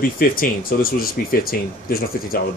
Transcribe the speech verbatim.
Be fifteen, so this will just be fifteen. There's no fifteen dollars